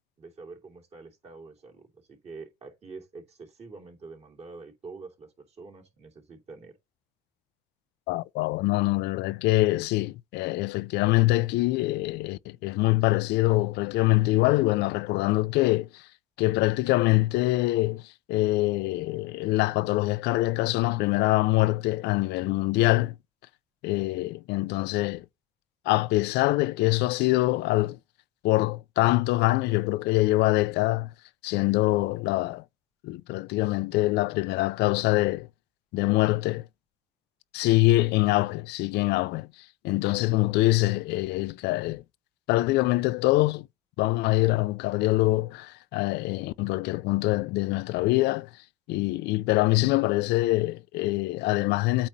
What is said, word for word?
de saber cómo está el estado de salud. Así que aquí es excesivamente demandada y todas las personas necesitan ir. Wow, wow. No, no, de verdad que sí, eh, efectivamente aquí eh, es muy parecido, prácticamente igual, y bueno, recordando que, que prácticamente eh, las patologías cardíacas son la primera muerte a nivel mundial. Eh, entonces, a pesar de que eso ha sido al- por tantos años, yo creo que ya lleva décadas siendo la, prácticamente la primera causa de, de muerte, sigue en auge, sigue en auge. Entonces, como tú dices, eh, el ca- eh, prácticamente todos vamos a ir a un cardiólogo eh, en cualquier punto de, de nuestra vida, y, y- pero a mí sí me parece, eh, además de